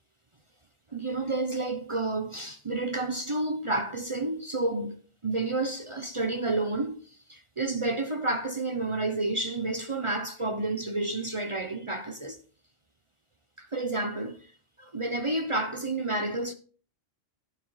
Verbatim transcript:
You know, there's like uh, when it comes to practicing, so when you're s- uh, studying alone, it is better for practicing and memorization, best for maths problems, revisions, right writing practices. For example, whenever you're practicing numericals